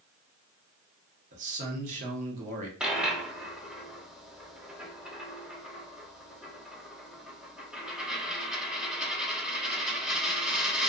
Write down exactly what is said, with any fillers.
Sun Shone Glory.